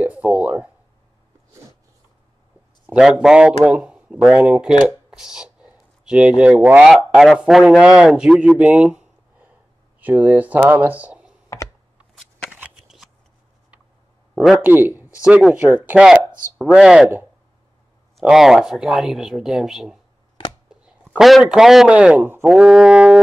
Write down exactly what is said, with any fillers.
get fuller. Doug Baldwin, Brandon Cooks, J J Watt out of forty-nine, Juju Bean, Julius Thomas. Rookie, signature, cuts, red. Oh, I forgot he was redemption. Corey Coleman for